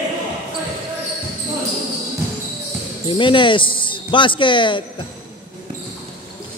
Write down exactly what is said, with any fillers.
Jimenez, basket.